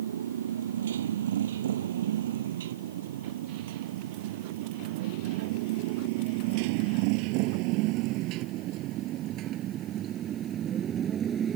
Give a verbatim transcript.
(no speech)